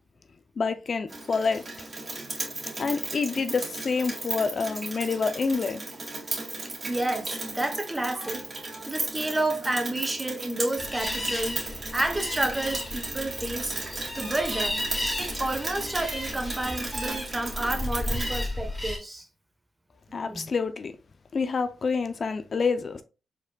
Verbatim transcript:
by Ken Follett, and it did the same for uh, medieval England. Yes, that's a classic. The scale of ambition in those cathedrals and the struggles people faced to build them, it's almost uh, incomparable from our modern perspectives. Absolutely. We have cranes and lasers,